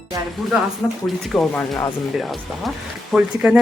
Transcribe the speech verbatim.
Yani burada aslında politik olman lazım biraz daha. Politika ne